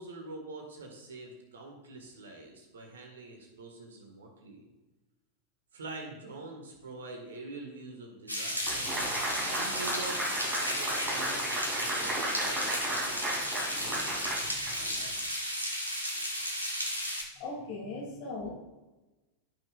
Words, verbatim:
robots have saved countless lives by handling explosives remotely. Flying drones provide aerial views of disaster Okay, so